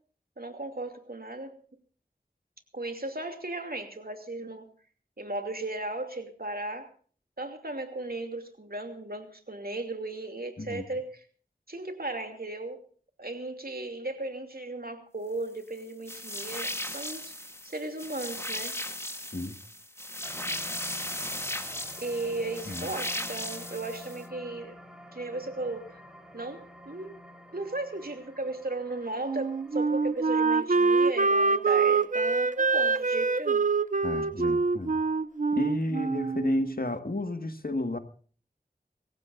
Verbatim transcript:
Eu não concordo com nada com isso. Eu só acho que realmente o racismo, em modo geral, tinha que parar. Tanto também com negros, com brancos, brancos com negro e, e etcétera. Uhum. Tinha que parar, entendeu? A gente, independente de uma cor, independente de uma etnia, somos seres humanos, né? Uhum. E é isso que eu acho. Então, eu acho também que, que nem você falou, não, não faz sentido ficar misturando nota só porque a pessoa de uma etnia é minoritária. Então, eu concordo de jeito nenhum. É, é, é. E referente ao uso de celular